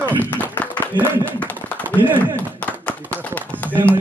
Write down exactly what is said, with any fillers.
Gelin, gelin. Size